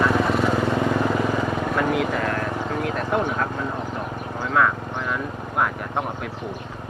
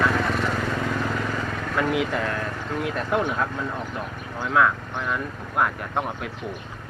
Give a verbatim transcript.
มันมีแต่มันมีแต่ต้นนะครับมันออกดอกน้อยมากเพราะฉะนั้นผมก็อาจจะต้องเอาไปปลูก